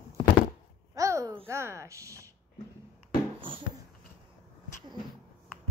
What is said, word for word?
Oh gosh.